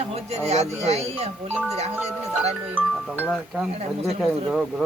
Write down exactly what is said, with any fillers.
Hojjeri adi ai, bolim tu jaho jadi negara loh. Atau mulai kan banyak yang